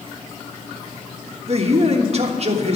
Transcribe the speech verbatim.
The healing touch of his